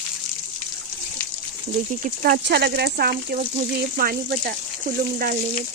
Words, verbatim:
देखिए कितना अच्छा लग रहा है शाम के वक्त मुझे ये पानी पता फूलों में डालने में।